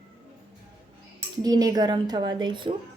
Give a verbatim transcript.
ઘીને ગરમ થવા દઈશું.